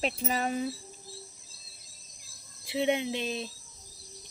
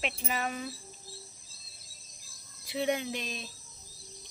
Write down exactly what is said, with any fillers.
పెట్టినాం చూడండి.